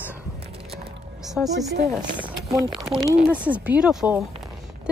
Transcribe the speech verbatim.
What size is this? One queen? This is beautiful.